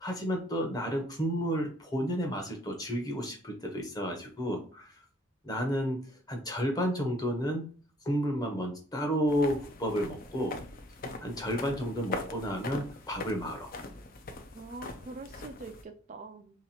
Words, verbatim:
하지만 또 나름 국물 본연의 맛을 또 즐기고 싶을 때도 있어 가지고 나는 한 절반 정도는 국물만 먼저 따로 국밥을 먹고 한 절반 정도 먹고 나면 밥을 말어. 아, 그럴 수도 있겠다.